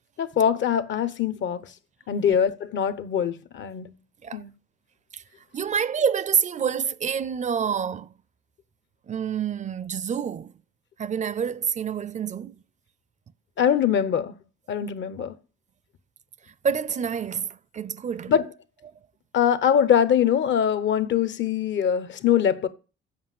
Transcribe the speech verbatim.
Yeah, fox. I have, I have seen fox and deers, but not wolf. And Yeah. yeah, You might be able to see wolf in uh, mm, zoo. Have you never seen a wolf in zoo? I don't remember. I don't remember. But it's nice. It's good. But uh, I would rather, you know, uh, want to see uh, snow leopard.